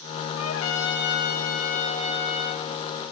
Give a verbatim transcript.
(no speech)